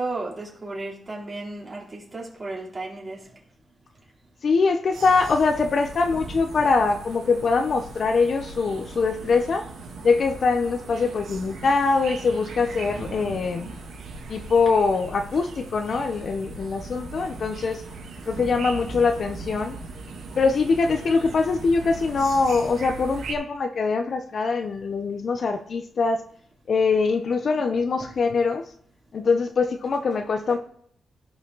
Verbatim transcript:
Descubrir también artistas por el Tiny Desk. Sí, es que está, o sea, se presta mucho para como que puedan mostrar ellos su, su destreza, ya que está en un espacio pues limitado y se busca hacer eh, tipo acústico, ¿no? El, el, el asunto, entonces creo que llama mucho la atención. Pero sí, fíjate, es que lo que pasa es que yo casi no, o sea, por un tiempo me quedé enfrascada en los mismos artistas, eh, incluso en los mismos géneros. Entonces, pues sí como que me cuesta